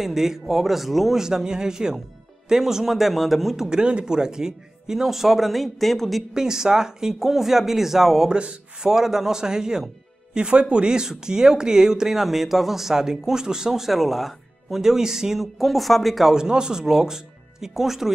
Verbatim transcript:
atender obras longe da minha região. Temos uma demanda muito grande por aqui e não sobra nem tempo de pensar em como viabilizar obras fora da nossa região. E foi por isso que eu criei o treinamento avançado em construção celular, onde eu ensino como fabricar os nossos blocos e construir